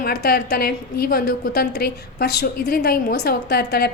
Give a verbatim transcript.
ಮಾಡ್ತಾ ಇರ್ತಾನೆ ಈ ಒಂದು ಕುತಂತ್ರಿ ಪರ್ಶು. ಇದರಿಂದಾಗಿ ಮೋಸ ಹೋಗ್ತಾ ಇರ್ತಾಳೆ.